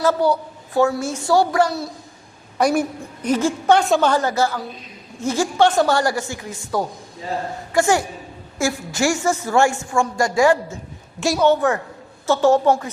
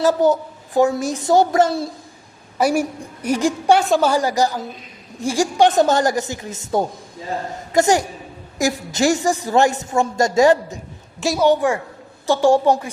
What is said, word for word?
Nga po, for me, sobrang, I mean, higit pa sa mahalaga, ang higit pa sa mahalaga si Kristo. Yeah. Kasi, if Jesus rise from the dead, game over. Totoo pong Kristo.